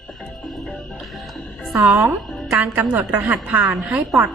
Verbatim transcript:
สองการกำหนดรหัสผ่านให้ปลอด